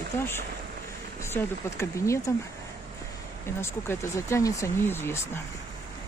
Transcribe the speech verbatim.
Этаж. Сяду под кабинетом. И насколько это затянется, неизвестно.